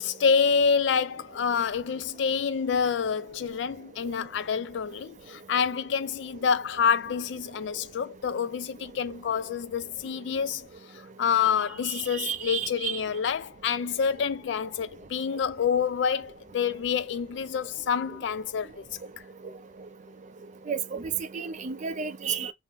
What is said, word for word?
stay like uh, it will stay in the children in a adult only. And we can see the heart disease and a stroke. The obesity can causes the serious uh, diseases later in your life, and certain cancer. Being overweight, there will be an increase of some cancer risk. Yes, obesity in younger age is not